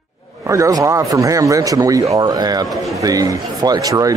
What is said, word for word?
All right, guys, live from Hamvention, we are at the Flex Radio